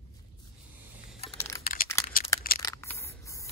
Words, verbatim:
(no speech)